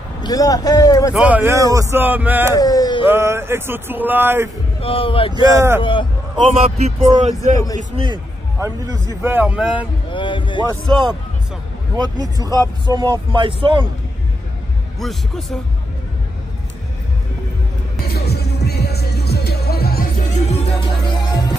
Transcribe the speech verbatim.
Il est là, hey, what's oh, up? Yeah, what's up, man? Hey. Uh, Exo Tour Live. Oh my god, yeah. Bro. All my people, yeah, it's me. I'm Lil Uzi Vert, man. Uh, man. What's up? What's up? You want me to rap some of my song? Oui, c'est quoi ça?